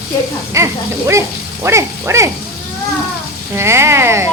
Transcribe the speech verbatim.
ওরে ওরে ওরে হ্যাঁ